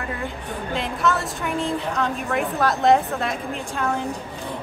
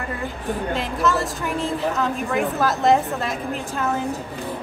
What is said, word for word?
Than college training. Um, you race a lot less, so that can be a challenge.